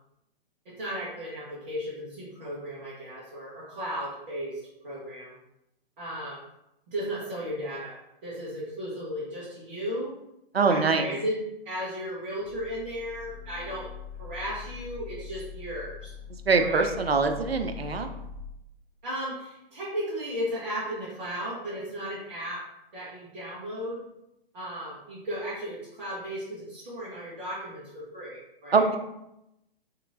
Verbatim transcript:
It's not actually an application, but the student program, I guess, or, or cloud-based program, um, does not sell your data. This is exclusively just to you. Oh, I I nice. sit as your realtor in there. I don't harass you. It's just yours, It's very right? personal. Is it an app? Um, technically, it's an app in the cloud, but it's not an app that you download. Um, you go actually, it's cloud-based because it's storing all your documents for free, right? Okay.